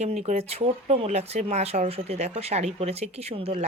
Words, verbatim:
এমনি করে ছোট্ট লাগছে। মা সরস্বতী দেখো শাড়ি পরেছে, কি সুন্দর লাগছে।